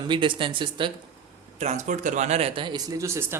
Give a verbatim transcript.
लंबी डिस्टेंसेस तक ट्रांसपोर्ट करवाना रहता है, इसलिए जो सिस्टम